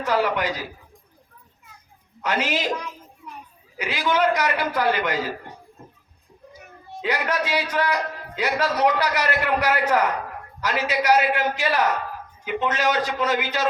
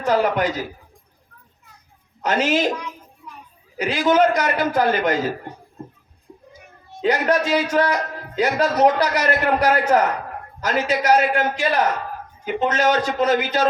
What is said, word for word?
चालला पाहिजे आणि रेग्युलर कार्यक्रम चालले पाहिजेत. एकदाच यायचं, एकदाच मोठा कार्यक्रम करायचा आणि ते कार्यक्रम केला की पुढल्या वर्षी पुन्हा विचार